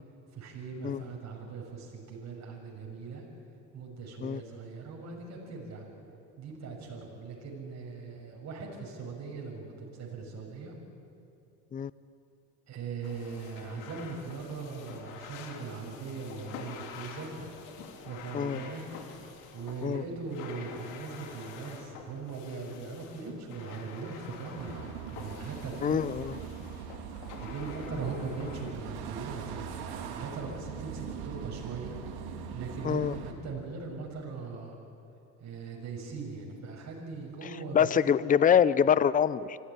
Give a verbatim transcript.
في خيمة، في مم. قاعدة عربية في وسط الجبال، قاعدة جميلة مدة شوية مم. صغيرة وبعد كده بترجع. دي بتاعت شرم. لكن آه، واحد في السعودية لما كنت مسافر السعودية، مم. آه، عزمني في مرة خدني بالعربية اللي مم. مم. ولقيته بيعزم الناس هم بيعرفوا يمشوا العربيات في القطر، حتى القطر مم. بدون القطر هم بيمشوا بالعربيات. المطرة بس بتمسك التربة شوية، لكن هم مم. حتى من غير المطرة آه، دايسين يعني. فأخدني بس جوه. جب- جبال جبال رمل.